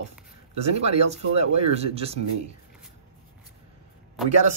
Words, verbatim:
Does anybody else feel that way, or is it just me? We got to